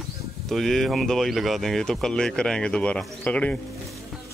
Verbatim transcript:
तो ये हम दवाई लगा देंगे, तो कल लेकर आएंगे दोबारा। पकड़ी